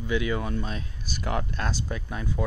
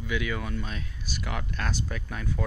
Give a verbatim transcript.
video on my Scott Aspect nine forty.